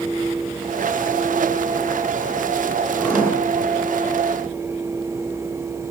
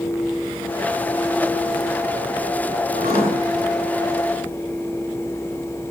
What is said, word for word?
(no speech)